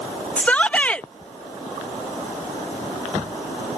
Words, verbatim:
Stop it!